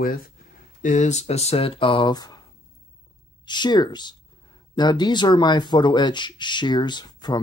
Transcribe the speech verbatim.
with is a set of shears. Now these are my photo etch shears from